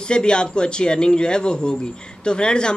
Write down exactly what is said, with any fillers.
इससे भी आपको अच्छी अर्निंग जो है वो होगी। तो फ्रेंड्स हम